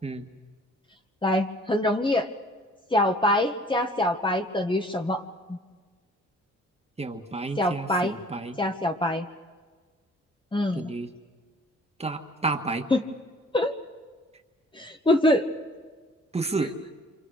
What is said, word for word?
嗯，来，很容易的，小白加小白等于什么？小白加小白小白加小白，嗯，等于大大白，不是，不是